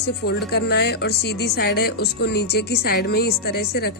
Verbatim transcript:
से फोल्ड करना है और सीधी साइड है उसको नीचे की साइड में इस तरह से रख